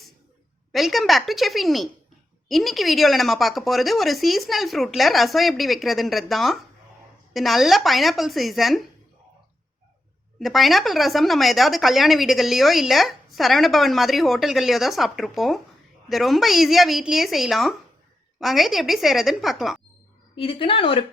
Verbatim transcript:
Welcome back to chef in me. இன்னைக்கு வீடியோவில் நம்ம பார்க்க போகிறது ஒரு சீசனல் ஃப்ரூட்டில் ரசம் எப்படி வைக்கிறதுன்றது தான். இது நல்ல பைனாப்பிள் சீசன். இந்த பைனாப்பிள் ரசம் நம்ம ஏதாவது கல்யாண வீடுகள்லையோ இல்லை சரவணபவன் மாதிரி ஹோட்டல்கள்லையோ தான் சாப்பிட்ருப்போம். இது ரொம்ப ஈஸியாக வீட்லேயே செய்யலாம். வாங்க இது எப்படி செய்கிறதுன்னு பார்க்கலாம். இதுக்கு நான் ஒரு